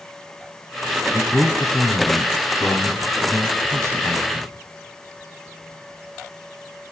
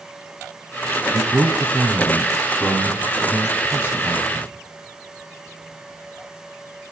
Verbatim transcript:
The group of elements form the Posse album.